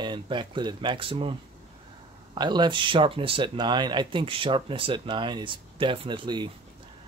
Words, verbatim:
and backlit at maximum. I left sharpness at nine. I think sharpness at nine is definitely